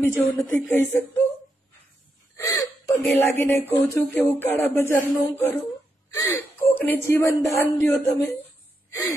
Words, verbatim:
બીજો નથી કહી શકતો. પગે લાગીને કહું છું કે હું કાળા બજાર ન કરું. કોકને જીવન દાન દો તમે.